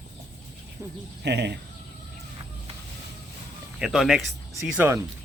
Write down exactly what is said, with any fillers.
Ito next season,